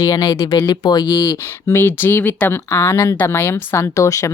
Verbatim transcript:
అనేది వెళ్ళిపోయి మీ జీవితం ఆనందమయం, సంతోషం